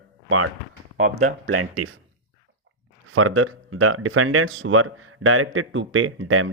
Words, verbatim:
part of the plaintiff. Further, the defendants were directed to pay damages